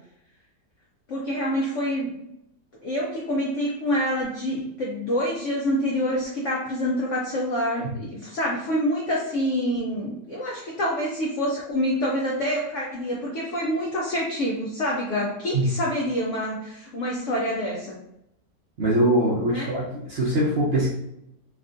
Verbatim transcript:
Porque realmente foi eu que comentei com ela de ter dois dias anteriores que estava precisando trocar de celular, e sabe, foi muito assim, eu acho que talvez se fosse comigo, talvez até eu cairia, porque foi muito assertivo, sabe, Gabi? Quem que saberia uma, uma história dessa, Mas eu, eu vou te né? falar que se você for pesquisar